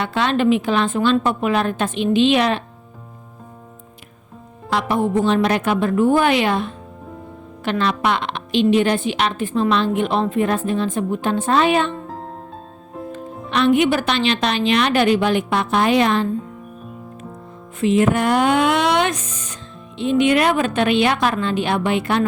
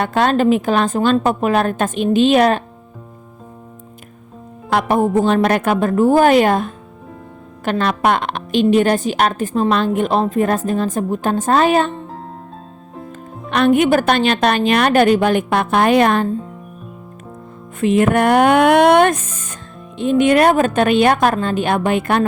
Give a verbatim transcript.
demi kelangsungan popularitas India. Apa hubungan mereka berdua ya? Kenapa Indira si artis memanggil Om Firas dengan sebutan sayang? Anggi bertanya-tanya dari balik pakaian. Firas, Indira berteriak karena diabaikan